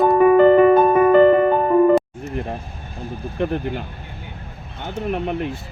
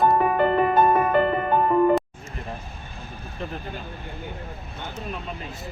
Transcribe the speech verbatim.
ಇದ್ದೀರಾ, ಒಂದು ದುಃಖದ ದಿನ. ಆದರೂ ನಮ್ಮಲ್ಲಿ